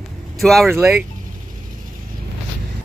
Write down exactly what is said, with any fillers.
Two hours late.